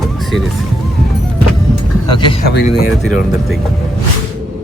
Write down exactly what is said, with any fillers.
Seriously. Okay, അപ്പോൾ ഇനി നേരെ തിരുവനന്തപുരത്തേക്ക്.